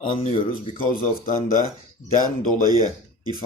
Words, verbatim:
anlıyoruz. Because of'tan da den dolayı